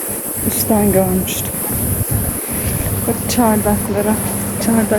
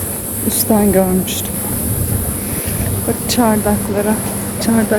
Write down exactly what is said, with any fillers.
üstten görmüştüm. Bak çardaklara. Çardak